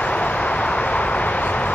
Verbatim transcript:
(no speech)